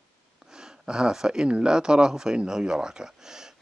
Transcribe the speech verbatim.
أها فإن لا تراه فإنه يراك.